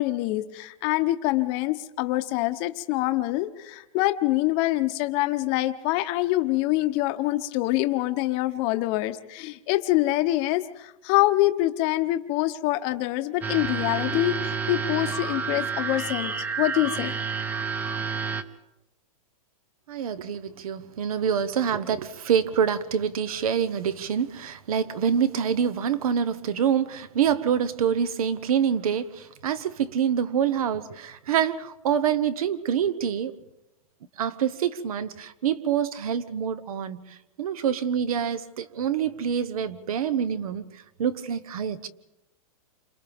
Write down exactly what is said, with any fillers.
release, and we convince ourselves it's normal. But meanwhile, Instagram is like, why are you viewing your own story more than your followers? It's hilarious how we pretend we post for others, but in reality we post to impress ourselves. What do you say? I agree with you. You know, we also have that fake productivity sharing addiction. Like when we tidy one corner of the room, we upload a story saying cleaning day as if we clean the whole house. And or when we drink green tea after six months, we post health mode on. You know, social media is the only place where bare minimum looks like high achievement.